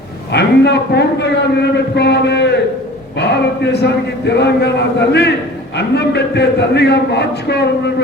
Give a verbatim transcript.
అన్న పూర్తిగా నిలబెట్టుకోవాలి. భారతదేశానికి తెలంగాణ తల్లి అన్నం పెట్టే తల్లిగా మార్చుకోవాలన్నటువంటి